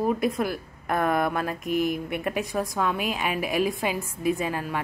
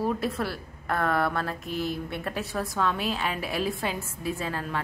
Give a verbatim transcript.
Beautiful మనకి వెంకటేశ్వర స్వామి and elephants design అన్నమాట.